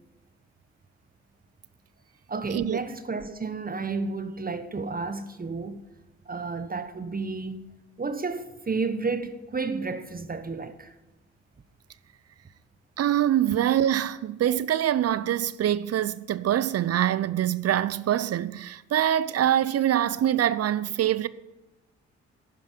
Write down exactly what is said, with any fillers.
Okay, Mhm. next question I would like to ask you, uh, that would be, what's your favorite quick breakfast that you like? Um, well, basically, I'm not this breakfast person. I'm this brunch person. But uh, if you would ask me that one favorite